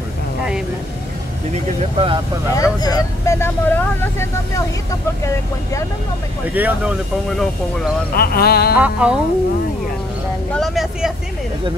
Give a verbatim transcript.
Caeme. Tiene que ser para, para la él, o sea. Él me enamoró haciendo mi ojito porque de cuentearme no me cuenteaba. Es que yo donde pongo el ojo pongo la banda. Ah, ah, ah, oh. Solo me hacía así, mire.